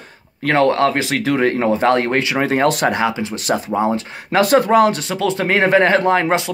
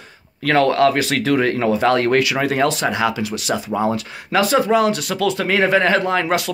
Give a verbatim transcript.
you know, obviously due to, you know, evaluation or anything else that happens with Seth Rollins. Now, Seth Rollins is supposed to main event a headline WrestleMania